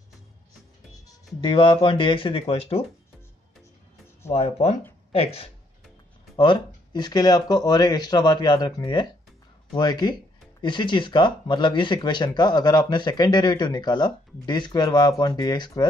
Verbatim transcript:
dy upon dx is equal to y upon x। और इसके लिए आपको और एक एक्स्ट्रा बात याद रखनी है, वो है कि इसी चीज का मतलब इस इक्वेशन का अगर आपने सेकेंड डेरिवेटिव निकाला D square Y upon D x square